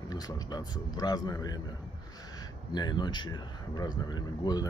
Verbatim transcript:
наслаждаться в разное время дня и ночи, в разное время года.